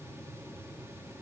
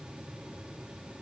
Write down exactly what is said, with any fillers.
(no speech)